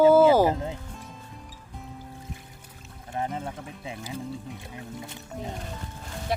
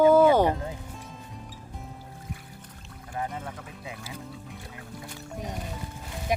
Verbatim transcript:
โอ้กระดาษนั้นเราก็ไปแต่งให้มันให้มันจะ